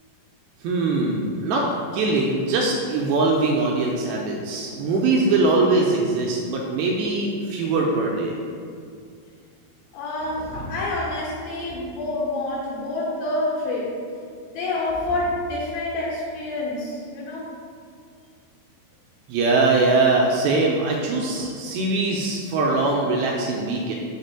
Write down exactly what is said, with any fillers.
Hmm, not killing, just evolving audience habits. Movies will always exist, but maybe fewer per day. Um, I honestly bo- want both the trip. They offer different experience, you know. Yeah, yeah, same. I choose series for long, relaxing weekend.